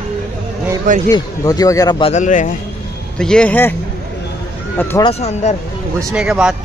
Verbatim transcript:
यहीं पर ही धोती वगैरह बदल रहे हैं। तो ये है थोड़ा सा अंदर घुसने के बाद